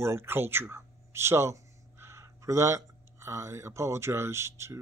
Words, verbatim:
world culture. So for that, I apologize to